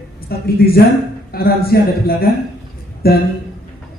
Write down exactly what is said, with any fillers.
Ustadz Iltizam, Kak Ramsi ada di belakang, dan